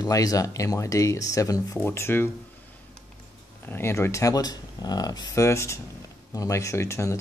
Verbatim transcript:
Laser M I D seven four two uh, Android tablet. Uh, first, I want to make sure you turn the